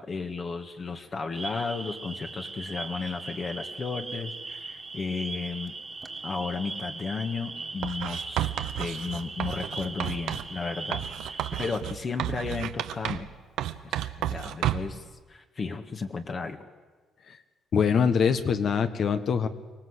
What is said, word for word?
eh, los, los tablados, los conciertos que se arman en la Feria de las Flores. Eh, ahora a mitad de año, no, sé, no, no recuerdo bien, la verdad. Pero aquí siempre hay eventos cada mes. O sea, eso es fijo que se encuentra algo. Bueno, Andrés, pues nada, quedó antojado.